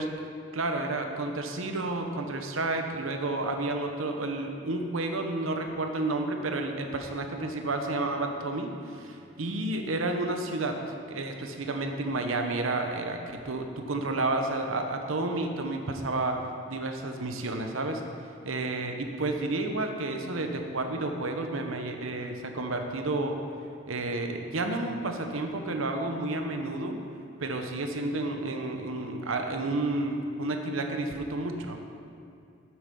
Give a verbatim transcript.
Claro, era Counter Zero, Counter Strike, luego había otro, el- un juego, no recuerdo el nombre, pero el, el personaje principal se llamaba Tommy y era en una ciudad, eh, específicamente en Miami, era, era que tú, tú controlabas a, a- a Tommy y Tommy pasaba diversas misiones, ¿sabes? Eh, y pues diría igual que eso de, de jugar videojuegos me, me, eh, se ha convertido eh, ya no en un pasatiempo que lo hago muy a menudo, pero sigue siendo en, en- en- a- en un- una actividad que disfruto mucho.